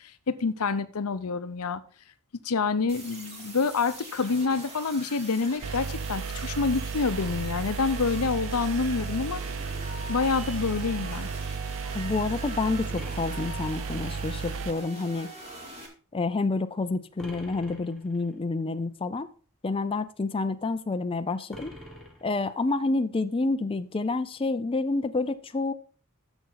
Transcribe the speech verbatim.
Hep internetten alıyorum ya. Hiç yani, böyle artık kabinlerde falan bir şey denemek gerçekten hiç hoşuma gitmiyor benim ya. Neden böyle oldu anlamıyorum ama bayağıdır böyleyim ben. Bu arada ben de çok fazla internetten alışveriş yapıyorum. Hani e, hem böyle kozmetik ürünlerimi hem de böyle giyim ürünlerimi falan. Genelde artık internetten söylemeye başladım. E, ama hani dediğim gibi gelen şeylerin de böyle çoğu